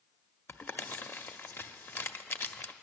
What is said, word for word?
(no speech)